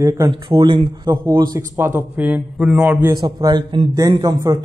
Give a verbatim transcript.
they're controlling the whole sixth path of pain will not be a surprise. And then comes